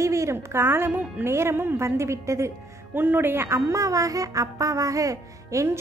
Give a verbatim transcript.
நிறைவேறும் காலமும் நேரமும் வந்துவிட்டது. உன்னுடைய அம்மாவாக அப்பாவாக என்று